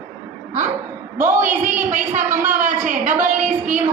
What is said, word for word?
હા, બહુ ઇઝીલી પૈસા કમાવા છે. ડબલની સ્કીમ